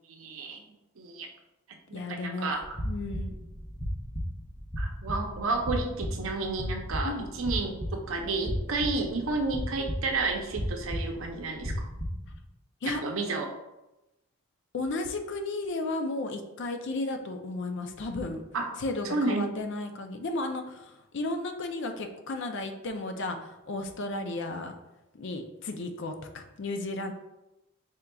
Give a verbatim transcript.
いや、でも、なんかうん。ワワーホリってちなみになんか、いうん。ちねんとかでいっかい日本に帰ったらリセットされる感じなんですか？いや、なんかビザを。同じ国ではもう一回きりだと思います。多分、あ、制度がそうなん、変わってない限り。でも、あの、いろんな国が結構、カナダ行っても、じゃあ、オーストラリアに次行こうとか、ニュージーランド